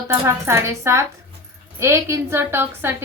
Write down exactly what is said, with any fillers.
चौथा भाग साडेसात. एक इंच टक्स साठी